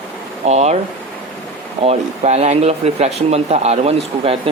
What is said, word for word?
और और पहला एंगल ऑफ रिफ्रैक्शन बनता है आर वन, इसको कहते हैं